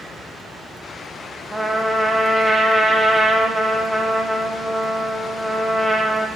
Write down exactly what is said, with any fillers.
(no speech)